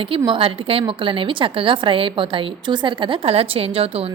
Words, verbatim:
మనకి అరటికాయ ముక్కలు అనేవి చక్కగా ఫ్రై అయిపోతాయి. చూసారు కదా, కలర్ చేంజ్ అవుతూ ఉంది.